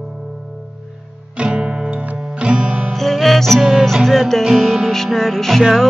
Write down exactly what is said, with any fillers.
This is the Danish Nerdy Show.